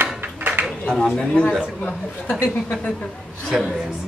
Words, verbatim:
Sen annenin de sevmeyen.